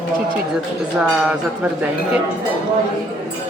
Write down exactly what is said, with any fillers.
Чуть-чуть за, за, за тверденьке.